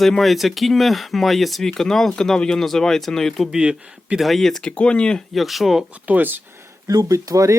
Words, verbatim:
Займається кіньми, має свій канал. Канал його називається на ютубі «Підгаєцькі коні». Якщо хтось любить тварин,